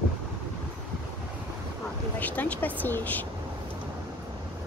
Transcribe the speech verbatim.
Ó, tem bastante pecinhas.